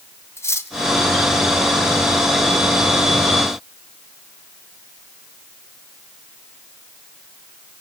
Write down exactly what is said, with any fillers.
(no speech)